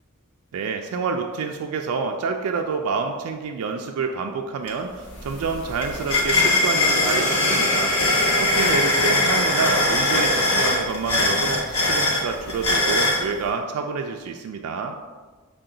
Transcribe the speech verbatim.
네, 생활 루틴 속에서 짧게라도 마음 챙김 연습을 반복하면 점점 자연스럽게 습관이 자리 잡습니다. 커피 내릴 때 향이나 온도에 집중하는 것만으로도 스트레스가 줄어들고 뇌가 차분해질 수 있습니다.